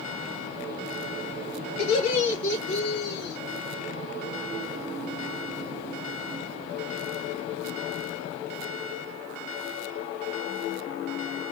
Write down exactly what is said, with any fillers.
(no speech)